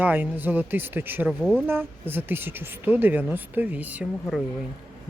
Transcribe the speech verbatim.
Дайн золотисто-червона за тисячу сто дев'яносто вісім гривень.